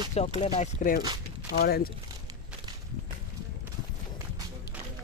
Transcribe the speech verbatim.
chocolate ice cream, orange.